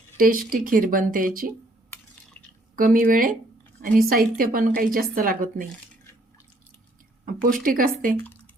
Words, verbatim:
tasty खीर बनते याची, कमी वेळेत आणि साहित्य पण काही जास्त लागत नाही, पौष्टिक असते